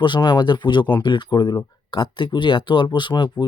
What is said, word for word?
সময় আমাদের পুজো কমপ্লিট করে দিল। কার্তিক পুজো এত অল্প সময়ে পুজো